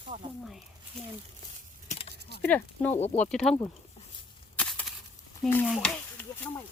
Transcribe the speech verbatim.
ทอดหน่อยแม่นพี่เด้อน้องอวบๆจะทั้งผุนยังไง